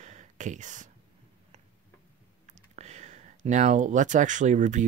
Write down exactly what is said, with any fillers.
case. Now let's actually review